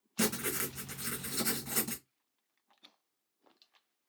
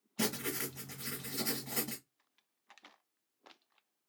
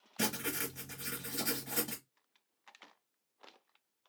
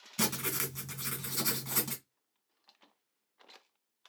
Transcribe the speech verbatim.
(no speech)